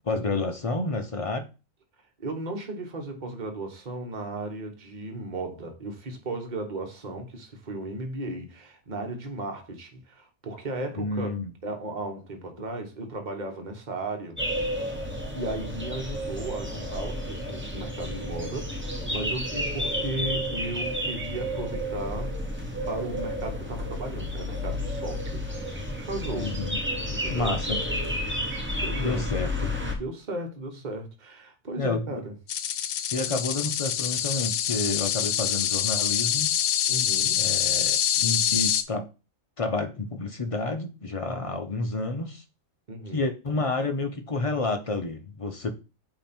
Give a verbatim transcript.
pós-graduação nessa área? Eu não cheguei a fazer pós-graduação na área de moda. Eu fiz pós-graduação, que se foi um M B A, na área de marketing. Porque a época, Hum, há há um tempo atrás, eu trabalhava nessa área e aí me ajudou a juntar os questões de mercado de moda, mas eu fiz porque eu queria aproveitar para o mercado que eu estava trabalhando, que era o mercado de software. Casou, entendeu? massa, Pois deu é. certo. Deu certo, deu certo. Pois É, é, eu- cara. e acabou dando certo para mim também, porque eu acabei fazendo jornalismo, Uhum. é, em que tra- trabalho com publicidade já há alguns anos, que Uhum. é uma área meio que correlata ali. Você